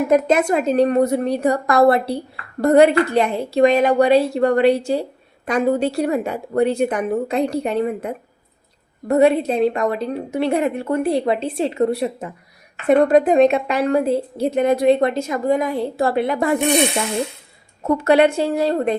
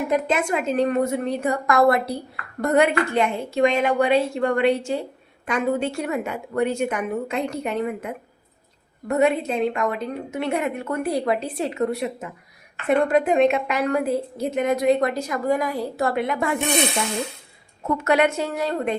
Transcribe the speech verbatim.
नंतर त्याच वाटीने मोजून मी इथं पाव वाटी भगर घेतली आहे, किंवा याला वरई किंवा वरईचे तांदूळ देखील म्हणतात, वरीचे तांदूळ काही ठिकाणी म्हणतात. भगर घेतली आहे मी पाव वाटी. तुम्ही घरातील कोणतीही एक वाटी सेट करू शकता. सर्वप्रथम एका पॅनमध्ये घेतलेला जो एक वाटी साबुदाणा आहे तो आपल्याला भाजून घ्यायचा आहे. खूप कलर चेंज नाही होऊ द्यायचा.